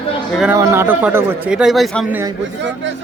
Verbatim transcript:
এখানে আবার নাটক ফাটক হচ্ছে, এটাই ভাই সামনে আমি বলছি।